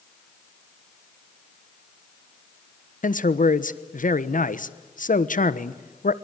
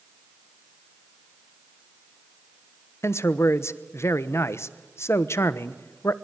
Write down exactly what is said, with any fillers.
Hence her words, very nice, so charming, were